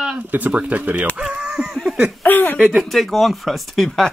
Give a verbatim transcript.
It's a brick tech video. It didn't take long for us to be back.